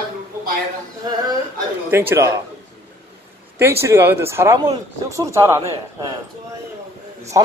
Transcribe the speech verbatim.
땡칠아. 땡칠이가 근데 사람을 역수로 잘 안 해. 예.